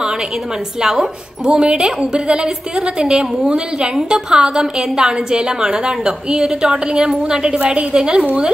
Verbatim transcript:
ആണ് എന്ന് മനസ്സിലാവും. ഭൂമിയുടെ ഉപരിതല വിസ്തീർണത്തിന്റെ മൂന്നിൽ രണ്ട് ഭാഗം എന്താണ്? ജലമാണ്. അതുണ്ടോ ഈ ഒരു ടോട്ടൽ ഇങ്ങനെ മൂന്നായിട്ട് ഡിവൈഡ് ചെയ്ത് കഴിഞ്ഞാൽ മൂന്നിൽ